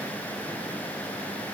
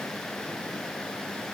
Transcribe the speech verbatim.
(no speech)